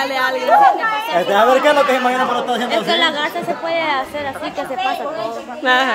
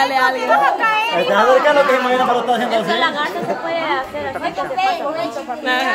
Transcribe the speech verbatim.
Dale a alguien. Este, a ver qué es lo que Mariana Parra está haciendo así. La garza se puede hacer así que se pasa.